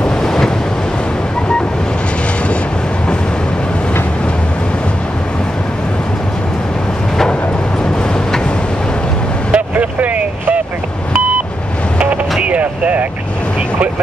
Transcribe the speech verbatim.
F fifteen, copy. D S X equipment.